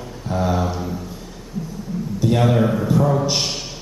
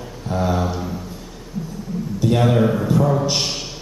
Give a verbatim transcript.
Um, the other approach